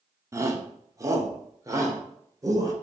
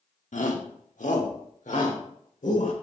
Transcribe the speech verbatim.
Ah, ah, ah, hua.